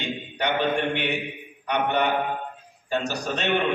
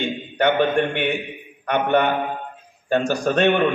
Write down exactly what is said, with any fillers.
त्याबद्दल मी आपला त्यांचा सदैव